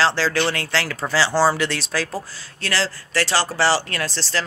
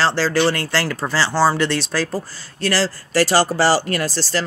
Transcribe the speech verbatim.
out there doing anything to prevent harm to these people. You know, they talk about, you know, systemic